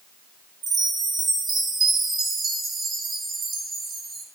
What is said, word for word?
(no speech)